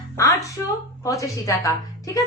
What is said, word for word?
আটশো পঁচাশি টাকা। ঠিক আছে।